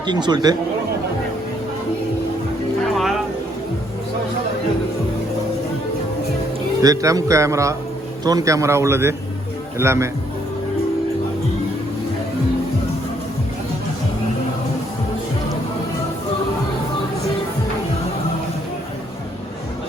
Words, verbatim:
King சொல்லிட்டு இது drum camera, stone camera உள்ளது எல்லாமே.